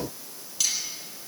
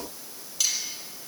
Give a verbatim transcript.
(no speech)